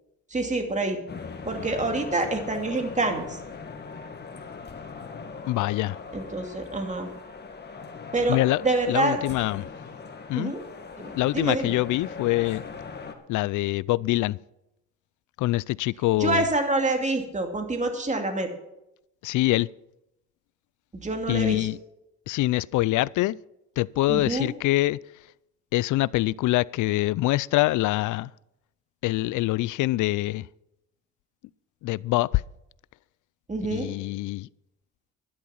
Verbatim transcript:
Sí, sí, por ahí. Porque ahorita están es en Cannes. Vaya. Entonces, ajá. Pero Mira, la, de la verdad. última, ¿Mm? Ujú. la última Dime, que yo dime. vi fue la de Bob Dylan, con este Yo chico, esa no la he visto, con Timothée Chalamet. sí, él. Yo no la he visto. Y sin spoilearte, te puedo decir Ujú. que es una película que muestra la, el, el origen de, de Bob Ujú. y